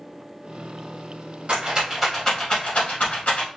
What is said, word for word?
(no speech)